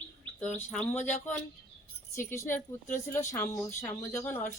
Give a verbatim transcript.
তো সাম্য যখন শ্রীকৃষ্ণের পুত্র ছিল সাম্য, সাম্য যখন